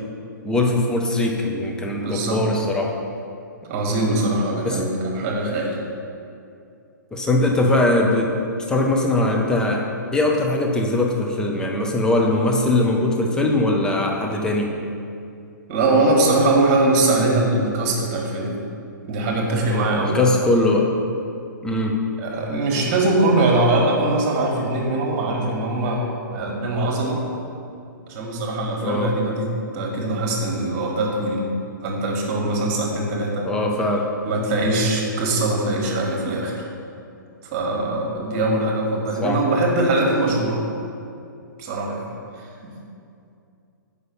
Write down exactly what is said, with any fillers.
وولف اوف وول ستريت كان كان جبار بالظبط. الصراحه. عظيم بصراحة، بس كان كان حاجة خيال. بس انت انت فا- بتتفرج مثلا على انت ايه اكتر حاجه بتجذبك في الفيلم؟ يعني مثلا اللي هو الممثل اللي موجود في الفيلم ولا حد تاني؟ لا هو أنا بصراحة أول حاجة ببص عليها الكاست بتاع الفيلم، دي حاجة بتفرق معايا أوي. الكاست كله بقى. امم. مش لازم كله يعني، على الأقل أكون مثلا عارف اتنين منهم، عارف إن هما اتنين عظمة. عشان بصراحة الأفلام اه. القديمة دي أنت أكيد لاحظت إن الوقتها طويل، فأنت مش هتقعد مثلا ساعتين تلاتة اه فعلا. ما تلاقيش قصة، ما تلاقيش حاجة في الآخر. فدي أول حاجة باخد بالي منها، صح. وبحب الحاجات المشهورة بصراحة يعني.